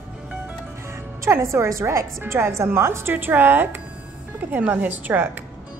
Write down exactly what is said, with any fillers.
Tyrannosaurus Rex drives a monster truck. Look at him on his truck.